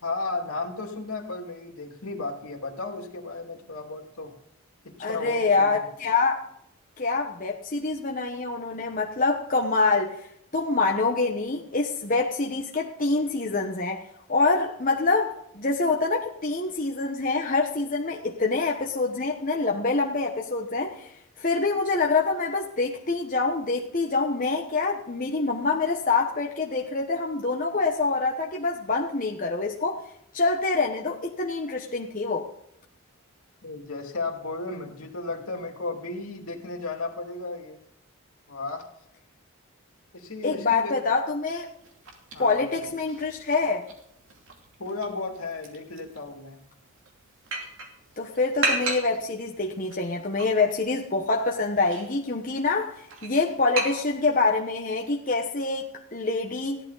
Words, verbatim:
हाँ, नाम तो सुना है पर मेरी देखनी बाकी है। बताओ इसके बारे में थोड़ा बहुत तो, इच्छा अरे होगी यार, देखने की। क्या क्या वेब सीरीज बनाई है उन्होंने, मतलब कमाल। तुम मानोगे नहीं, इस वेब सीरीज के तीन सीजन्स हैं। और मतलब जैसे होता है ना कि तीन सीजन्स हैं, हर सीजन में इतने एपिसोड्स हैं, इतने लंबे लंबे एपिसोड्स हैं। फिर भी मुझे लग रहा था मैं बस देखती जाऊं देखती जाऊं। मैं क्या, मेरी मम्मा मेरे साथ बैठ के देख रहे थे, हम दोनों को ऐसा हो रहा था कि बस बंद नहीं करो इसको, चलते रहने दो, इतनी इंटरेस्टिंग थी वो। जैसे आप बोल रहे हैं, मुझे तो लगता है मेरे को अभी देखने जाना पड़ेगा ये। वाह। इसी एक इसी बात बता, तुम्हें हाँ पॉलिटिक्स बताओ। में इंटरेस्ट है? थोड़ा बहुत है, देख लेता हूँ मैं। तो फिर तो तुम्हें ये वेब सीरीज देखनी चाहिए, तुम्हें ये वेब सीरीज बहुत पसंद आएगी। क्योंकि ना, ये एक पॉलिटिशियन के बारे में है कि कैसे एक लेडी